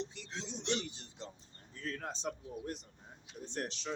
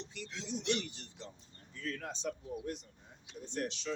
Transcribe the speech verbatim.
people, you really just gone, man. You're not supplemental wisdom, man. They said sure.